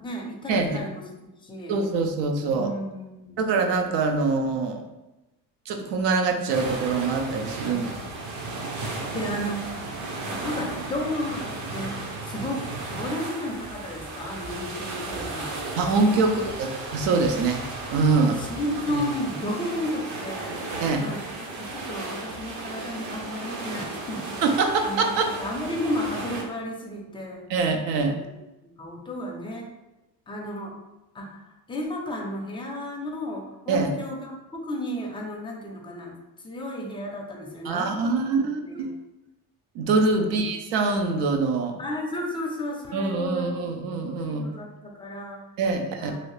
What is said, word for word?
ね、行ったり来たりもするし、そうそうそううそう。だん、からなんかあのちょっとこんがらがっちゃうところもあったりするんですけいやー、なんか人も、ね、すごく、どれぐらいの方ですか、あの認識の方が。ど。あ、音響、そうですね。うん。すごくない、どこにって、ええ。まあ、ちょっと私の体にあんまり良くない。あの、ちょっとあまりにも迫力ありすぎて、ええ、あ、音がね、あの、あ、映画館の部屋のええ、音ええ。響が特に、あの、なんていうのかな、強い部屋だったんですよね、あそこのああ、って。ドルビーサウンドの、あ、そうそうそう、そうんうれぐらいんうんうんうんうん。のだったから、ええ、ええ。